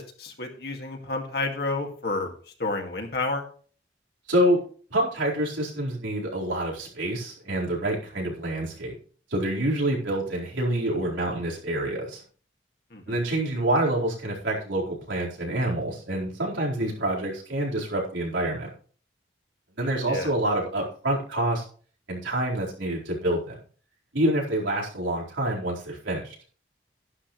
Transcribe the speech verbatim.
risks with using pumped hydro for storing wind power? So, pumped hydro systems need a lot of space and the right kind of landscape. So, they're usually built in hilly or mountainous areas. And then Hmm. changing water levels can affect local plants and animals, and sometimes these projects can disrupt the environment. And then there's also Yeah. a lot of upfront cost and time that's needed to build them, even if they last a long time once they're finished.